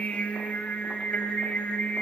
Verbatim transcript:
(no speech)